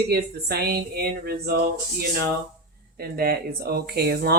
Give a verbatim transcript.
gets the same end result, you know, then that is okay as long